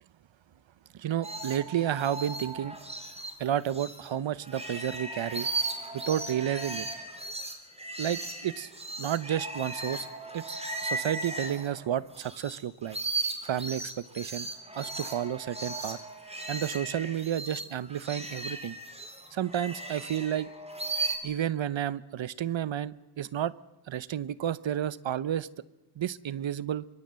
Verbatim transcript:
You know, lately I have been thinking a lot about how much the pressure we carry without realizing it. Like it's not just one source, it's society telling us what success look like, family expectation, us to follow certain path, and the social media just amplifying everything. Sometimes I feel like even when I'm resting, my mind is not resting because there is always th- this invisible